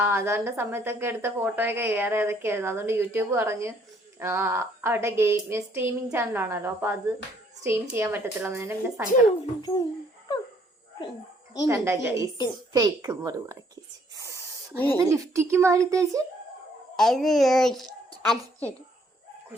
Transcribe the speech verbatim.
ആ അതുകൊണ്ട് സമയത്തൊക്കെ എടുത്ത ഫോട്ടോയൊക്കെ വേറെ ഏതൊക്കെയായിരുന്നു. അതുകൊണ്ട് യൂട്യൂബ് പറഞ്ഞ് അവരുടെ ഗെയിം സ്ട്രീമിങ് ചാനലാണല്ലോ, അപ്പൊ അത് സ്ട്രീം ചെയ്യാൻ പറ്റത്തില്ല എന്ന് പിന്നെ സങ്കടം. ഫേക്ക് ലിഫ്റ്റിക്ക് മാറി തേച്ച്